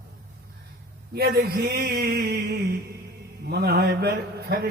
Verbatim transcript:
গিয়ে দেখি মনে হয়